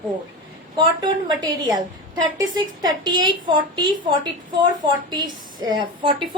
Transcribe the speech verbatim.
four. Cotton material thirty-six, thirty-eight, forty, forty-four, forty, uh, forty-four.